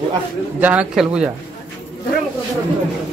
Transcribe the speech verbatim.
जहाँ खेल हो जा।